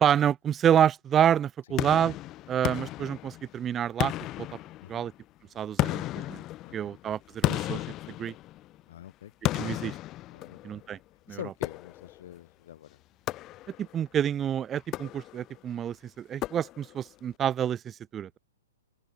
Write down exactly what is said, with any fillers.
Pá, não, comecei lá a estudar na Sim. faculdade, ah, mas depois não consegui terminar lá, tive que voltar para Portugal e tive que começar do zero outra vez, porque eu estava a fazer um Associate Degree Ah, ok. e não existe, e não tem na Isso é o Europa. quê? Não sei se já agora. É tipo um bocadinho, é tipo um curso, é tipo uma licenciatura, é quase como se fosse metade da licenciatura.